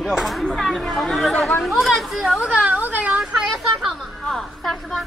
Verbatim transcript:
五个只五个五个羊肠也算上吗？啊，三十八。